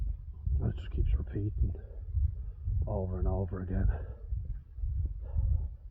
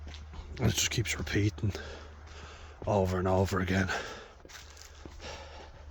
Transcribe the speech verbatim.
And it just keeps repeating over and over again.